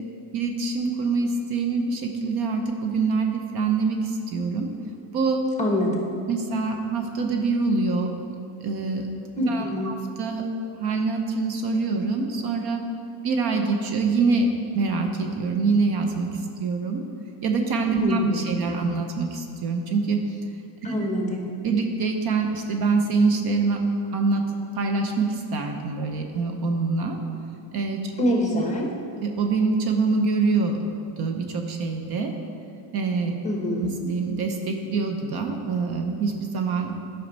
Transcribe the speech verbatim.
İletişim kurma isteğimi bir şekilde artık bugünlerde frenlemek istiyorum. Bu Anladım. mesela haftada bir oluyor. Eee, Hı geçen hı. hafta hâlini hatırını soruyorum. Sonra bir ay geçiyor, yine merak ediyorum, yine yazmak istiyorum ya da kendimden bir Hımm. şeyler anlatmak istiyorum. Çünkü, eee, Anladım. birlikteyken, işte, ben sevinçlerimi anlat paylaşmak isterdim, böyle, eee, onunla. Eee, Ne çünkü, güzel. eee, o benim çabamı görüyordu birçok şeyde. Eee, Hı hı. nasıl diyeyim, destekliyordu da. Eee, hiçbir zaman